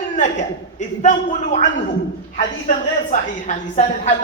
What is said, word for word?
أنك إذ تنقل عنه حديثا غير صحيحا لسان الحال